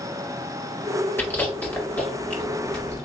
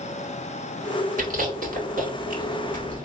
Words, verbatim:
(no speech)